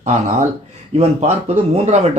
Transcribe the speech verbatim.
ஆனால் இவன் பார்ப்பது மூன்றாம் இடத்தை